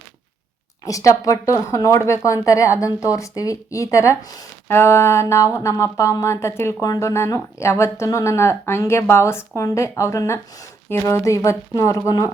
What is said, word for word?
ಇಷ್ಟಪಟ್ಟು ನೋಡಬೇಕು ಅಂತಾರೆ, ಅದನ್ನು ತೋರಿಸ್ತೀವಿ. ಈ ಥರ ನಾವು ನಮ್ಮ ಅಪ್ಪ ಅಮ್ಮ ಅಂತ ತಿಳ್ಕೊಂಡು ನಾನು ಯಾವತ್ತೂ ನನ್ನ ಹಂಗೆ ಭಾವಿಸ್ಕೊಂಡೆ ಅವ್ರನ್ನ ಇರೋದು ಇವತ್ತಿನವರೆಗೂ.